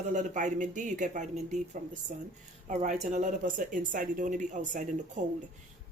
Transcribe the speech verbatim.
a lot of vitamin D. You get vitamin D from the sun. All right. And a lot of us are inside. You don't want to be outside in the cold.